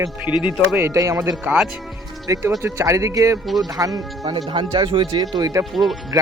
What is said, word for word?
ফিরে দিতে হবে, এটাই আমাদের কাজ। দেখতে পাচ্ছ চারিদিকে পুরো ধান মানে ধান চাষ হয়েছে, তো এটা পুরো